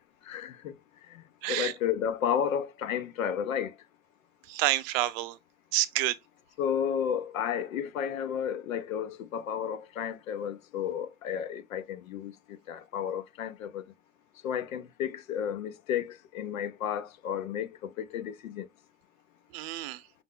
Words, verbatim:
So like uh, the power of time travel, right? Time travel. It's good. So I, if I have a like a superpower of time travel, so I, if I can use the ti- power of time travel, so I can fix uh, mistakes in my past or make uh, better decisions. Mm.